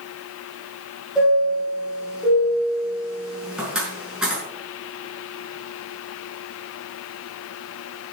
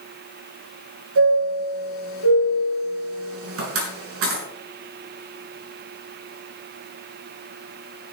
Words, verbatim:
(no speech)